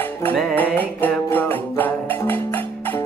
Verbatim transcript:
make a progress.